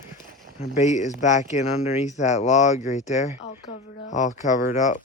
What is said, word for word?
Her bait is back in underneath that log right there. All covered up. All covered up.